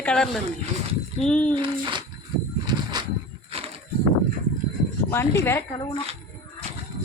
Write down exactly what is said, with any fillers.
కలర్లు வண்டி வேற கழுவணும்.